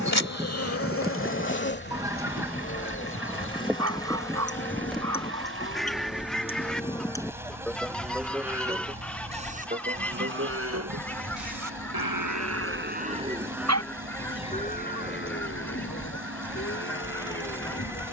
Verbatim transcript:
(no speech)